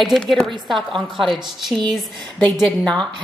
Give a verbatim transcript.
I did get a restock on cottage cheese. They did not have